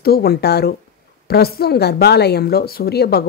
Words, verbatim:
ఉంటారు. ప్రస్తుతం గర్భాలయంలో సూర్యభగవానుడు